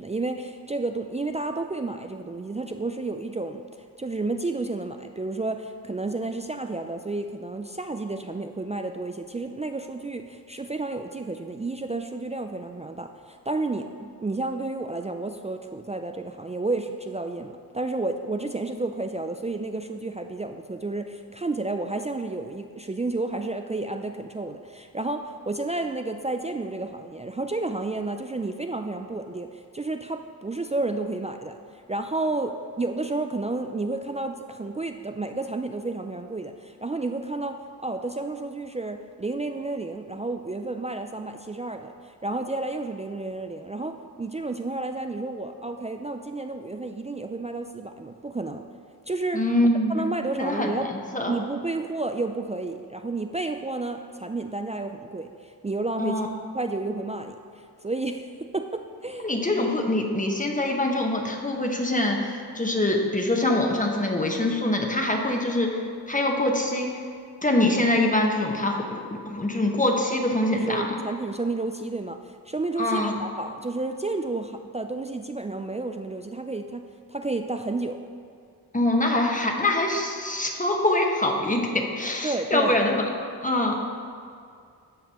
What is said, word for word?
因为这个东，因为大家都会买这个东西，它只不过是有一种就是什么季度性的买，比如说可能现在是夏天的，所以可能夏季的产品会卖的多一些。其实那个数据是非常有迹可循的，一是它数据量非常非常大，但是你你像对于我来讲，我所处在的这个行业，我也是制造业嘛，但是我我之前是做快销的，所以那个数据还比较不错，就是看起来我还像是有一水晶球还是可以 under control 的。然后我现在那个在建筑这个行业，然后这个行业呢，就是你非常非常不稳定，就是它不是所有人都可以买的，然后有的时候可能你会看到很贵的，每个产品都非常非常贵的，然后你会看到哦，的销售数据是零零零零零，然后五月份卖了三百七十二个，然后接下来又是零零零零，然后你这种情况下来讲，你说我 OK， 那我今年的五月份一定也会卖到四百吗？不可能，就是它能卖多少？你要你不备货又不可以，然后你备货呢，产品单价又很贵，你又浪费钱，快就又会骂你，所以。你这种会，你你现在一般这种货，它会不会出现，就是比如说像我们上次那个维生素那个，它还会就是它要过期，像你现在一般这种它这种过期的风险大吗？产品生命周期对吗？生命周期还好，嗯、就是建筑的东西基本上没有生命周期，它可以它它可以待很久。哦，那还还那还稍微好一点，对，要不然的话，嗯。